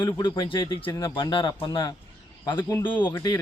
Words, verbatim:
వేములపూడి పంచాయతీకి చెందిన బండారు అప్పన్న పదకొండు ఒకటి